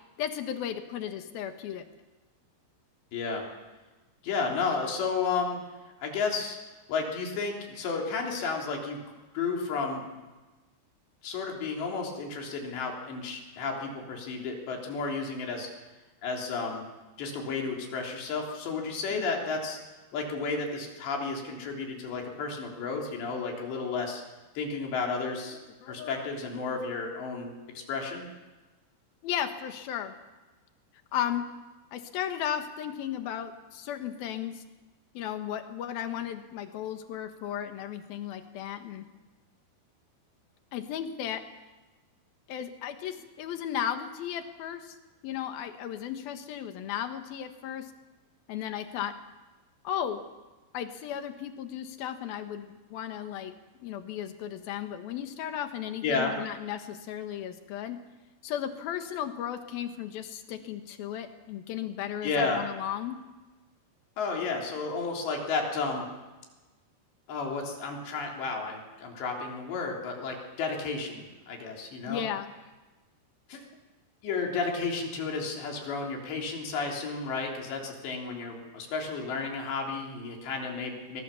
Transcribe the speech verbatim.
That's a good way to put it, is therapeutic. Yeah. Yeah, no. So, um, I guess, like, do you think, so it kind of sounds like you grew from sort of being almost interested in how in sh- how people perceived it, but to more using it as as um, just a way to express yourself. So would you say that that's like a way that this hobby has contributed to like a personal growth? You know, like a little less thinking about others' perspectives and more of your own expression. Yeah, for sure. Um, I started off thinking about certain things, you know, what what I wanted, my goals were for it, and everything like that. And I think that as I just, it was a novelty at first. You know, I, I was interested. It was a novelty at first, and then I thought, oh, I'd see other people do stuff, and I would want to, like, you know, be as good as them. But when you start off in anything, Yeah. you're not necessarily as good. So the personal growth came from just sticking to it and getting better as I went Yeah. along. Oh yeah. So almost like that. Um, oh, what's I'm trying. Wow, I, I'm dropping the word, but like dedication, I guess. You know, Yeah, your dedication to it has, has grown. Your patience, I assume, right? Because that's a thing when you're especially learning a hobby. You kind of may,